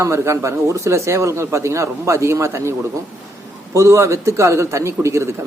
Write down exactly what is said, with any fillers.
இருக்கான்னு பாருங்க. ஒரு சில சேவல்கள் பாத்தீங்கன்னா ரொம்ப அதிகமா தண்ணி கொடுக்கும். பொதுவா வெத்துக்கால்கள் தண்ணி குடிக்கிறதுக்கு